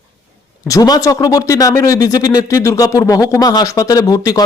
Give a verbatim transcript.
ঝুমা চক্রবর্তী নামের ওই বিজেপি নেত্রী দুর্গাপুর মহকুমা হাসপাতালে ভর্তি